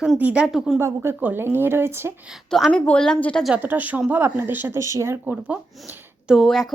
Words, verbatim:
কারণ দিদা টুকুনবাবুকে কোলে নিয়ে রয়েছে। তো আমি বললাম যেটা যতটা সম্ভব আপনাদের সাথে শেয়ার করব। তো এখন